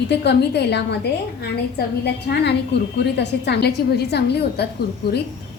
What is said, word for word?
इथे कमी तेलामध्ये आणि चवीला छान आणि कुरकुरीत असे चांगल्याची भजी चांगली होतात कुरकुरीत.